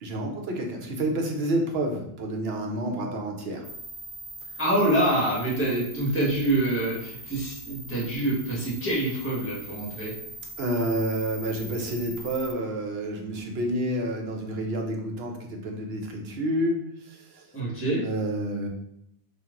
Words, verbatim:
J'ai rencontré quelqu'un parce qu'il fallait passer des épreuves pour devenir un membre à part entière. Ah oh là! Mais tu as donc tu as dû, heu, tu s tu as dû passer quelle épreuve là pour entrer? Heu, bah, j'ai passé l'épreuve, heu, je me suis baigné, heu, dans une rivière dégoûtante qui était pleine de détritus. OK. Heu